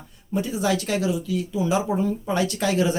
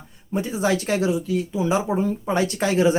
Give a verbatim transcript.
मग तिथे जायची काय गरज होती, तोंडावर पडून पडायची काय गरज आहे.